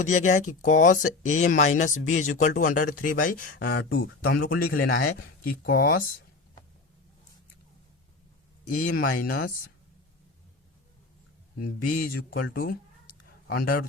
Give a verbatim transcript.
दिया गया है कि cos A minus B is equal to under three by two. तो हम लोग को लिख लेना है कि cos A minus B is equal to under